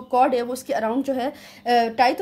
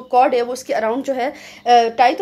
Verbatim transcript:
cord है वो इसके अराउंड जो है टाई